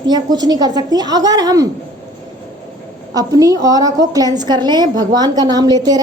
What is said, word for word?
कुछ नहीं कर सकती अगर हम अपनी ऑरा को क्लेंस कर लें, भगवान का नाम लेते रहें।